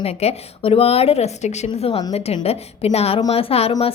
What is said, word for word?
ൊക്കെ ഒരുപാട് റെസ്ട്രിക്ഷൻസ് വന്നിട്ടുണ്ട്. പിന്നെ ആറുമാസം ആറുമാസം